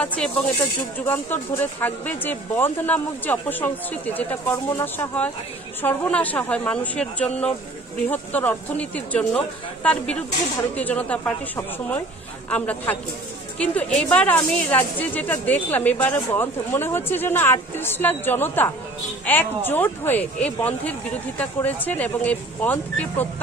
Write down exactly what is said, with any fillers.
আছে এবং এটা যুগ যুগান্তর ধরে থাকবে যে বন্ধ নামক যে অপসংস্কৃতি, যেটা কর্মনাশা হয়, সর্বনাশা হয় মানুষের জন্য, বৃহত্তর অর্থনীতির জন্য, তার বিরুদ্ধে ভারতীয় জনতা পার্টি সবসময় আমরা থাকি। কিন্তু এবার আমি রাজ্যে যেটা দেখলাম, এবারে বন্ধ মনে হচ্ছে যেন আটত্রিশ লাখ জনতা একজোট হয়ে এই বন্ধের বিরোধিতা করেছেন এবং এই বন্ধকে প্রত্যাখ্যান